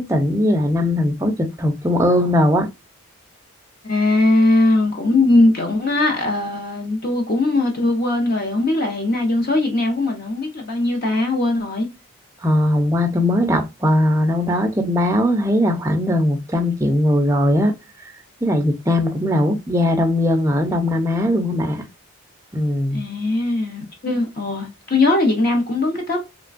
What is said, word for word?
tỉnh với lại năm thành phố trực thuộc trung ương đồ á. À, cũng chuẩn á. Ờ, tôi cũng tôi quên rồi, không biết là hiện nay dân số Việt Nam của mình không biết là bao nhiêu ta, quên rồi. Ờ, hôm qua tôi mới đọc ờ, đâu đó trên báo thấy là khoảng gần một trăm triệu người rồi á. Với lại Việt Nam cũng là quốc gia đông dân ở Đông Nam Á luôn á bà. Ừ. À, tôi, ờ, tôi nhớ là Việt Nam cũng đứng cái top